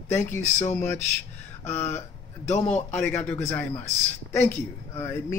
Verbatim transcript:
Thank you so much. Uh, domo arigatou gozaimasu. Thank you. Uh, it means